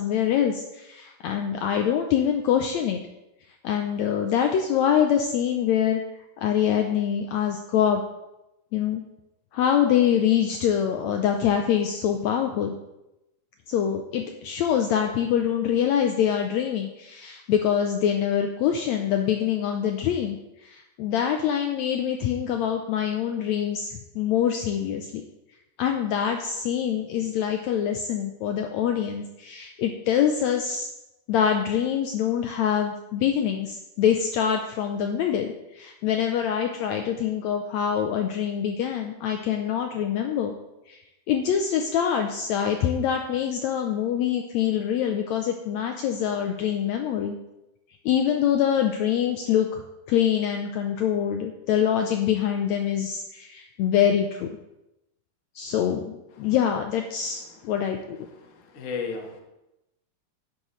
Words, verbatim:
somewhere else, and I don't even question it. And uh, that is why the scene where Ariadne asks God, you know, how they reached uh, the cafe is so powerful. So it shows that people don't realize they are dreaming because they never question the beginning of the dream. That line made me think about my own dreams more seriously. And that scene is like a lesson for the audience. It tells us that dreams don't have beginnings, they start from the middle. Whenever I try to think of how a dream began, I cannot remember. It just starts. I think that makes the movie feel real because it matches our dream memory. Even though the dreams look clean and controlled, the logic behind them is very true. So, yeah, that's what I feel. Hey, uh,